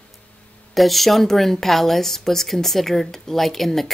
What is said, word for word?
The Schönbrunn Palace was considered like in the